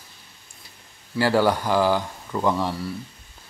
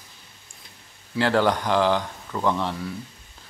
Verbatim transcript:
Ini adalah uh, ruangan